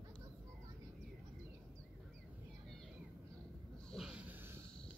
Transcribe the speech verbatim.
(no speech)